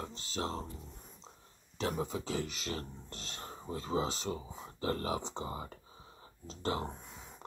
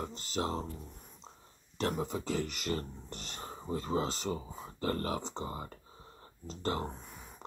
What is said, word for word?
Some demifications with Russell, the love god. Don't